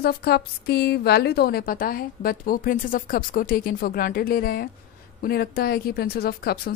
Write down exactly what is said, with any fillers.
Of cups की value तो उन्हें पता है, बट वो प्रिंसेस ऑफ कप्स को टेक इन फॉर ग्रांटेड ले रहे हैं। उन्हें लगता है कि प्रिंसेस ऑफ कप्स